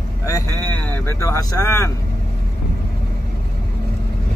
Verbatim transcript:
Eh, Beto Hasan.